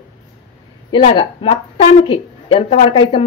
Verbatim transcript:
ఇలాగా మొత్తానికి ఎంతవరకు అయితే